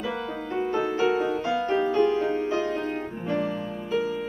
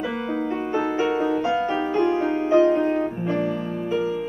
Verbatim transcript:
(no speech)